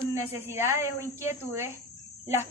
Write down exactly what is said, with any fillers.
necesidades o inquietudes las